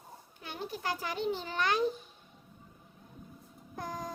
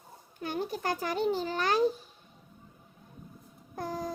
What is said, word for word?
Nah, ini kita cari nilai uh,